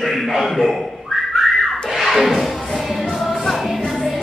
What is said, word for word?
Reinaldo.